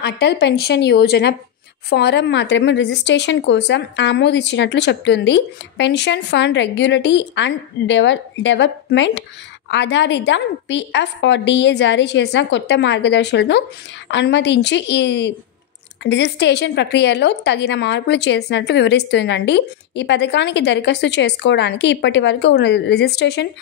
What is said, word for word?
Atal pension Yojana form మాత్రమే registration కోసం ఆమోదించినట్లు చెప్తుంది. Pension fund regulatory and devil development ఆధారిత పీఎఫ్ఆర్డీఏ జారీ చేసిన కొత్త మార్గదర్శకాలను అనుమతించి ఈ రిజిస్ట్రేషన్ ప్రక్రియలో తగిన మార్పులు చేసినట్లు వివరిస్తుందండి. ఈ పథకానికి దరఖాస్తు చేసుకోవడానికి ఇప్పటి వరకు ఉన్న రిజిస్ట్రేషన్